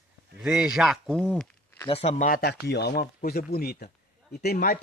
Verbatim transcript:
ver jacu nessa mata aqui, ó. Uma coisa bonita. E tem mais